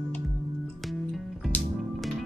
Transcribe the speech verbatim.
(no speech)